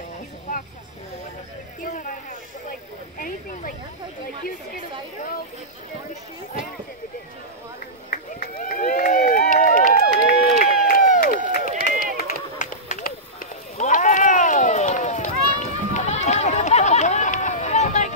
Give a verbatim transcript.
Box shop. He was in my house, but like anything like like he was scared of the girls. I understand they didn't need water in there. Wow!